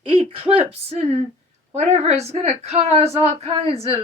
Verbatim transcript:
eclipse and whatever is going to cause all kinds of